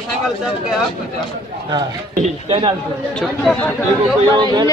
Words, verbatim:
हाँ चैनल